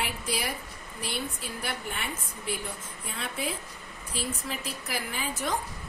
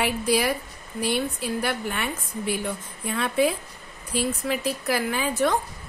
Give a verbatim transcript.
Right their names in the blanks below. यहाँ पे things में टिक करना है जो